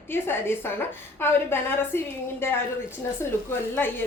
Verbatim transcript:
പറ്റിയ സാരീസാണ്. ആ ഒരു ബനാറസി വീങ്ങിൻ്റെ ആ ഒരു റിച്ച്നെസ്സും ലുക്കും എല്ലാം ഈ